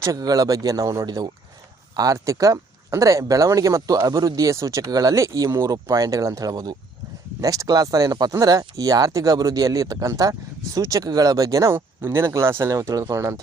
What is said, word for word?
ಸೂಚಕಗಳ ಬಗ್ಗೆ ನಾವು ನೋಡಿದೆವು. ಆರ್ಥಿಕ ಅಂದರೆ ಬೆಳವಣಿಗೆ ಮತ್ತು ಅಭಿವೃದ್ಧಿಯ ಸೂಚಕಗಳಲ್ಲಿ ಈ ಮೂರು ಪಾಯಿಂಟ್ಗಳಂತ ಹೇಳ್ಬೋದು. ನೆಕ್ಸ್ಟ್ ಕ್ಲಾಸ್ನಲ್ಲಿ ಏನಪ್ಪ ಅಂತಂದ್ರೆ ಈ ಆರ್ಥಿಕ ಅಭಿವೃದ್ಧಿಯಲ್ಲಿ ಇರ್ತಕ್ಕಂಥ ಸೂಚಕಗಳ ಬಗ್ಗೆ ನಾವು ಮುಂದಿನ ಕ್ಲಾಸಲ್ಲಿ ನಾವು ತಿಳ್ಕೊಳ್ಳೋಣ ಅಂತ